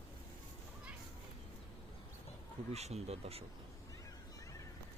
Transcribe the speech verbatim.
খুবই সুন্দর দর্শক।